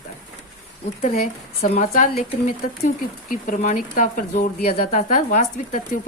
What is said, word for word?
उत्तर है समाचार लेखन में तथ्यों की, की प्रामाणिकता पर जोर दिया जाता था, वास्तविक तथ्यों